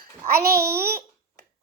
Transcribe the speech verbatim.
અને ઈ